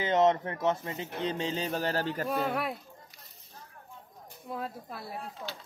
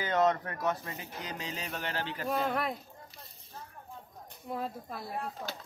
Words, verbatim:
और फिर कॉस्मेटिक के मेले वगैरह भी करते हैं। वहाँ दुकान लगी।